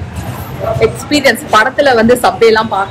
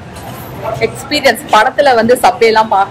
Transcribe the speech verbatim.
experience படத்துல வந்து subway எல்லாம்